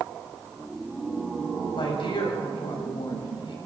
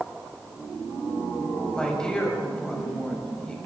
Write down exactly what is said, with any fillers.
My dear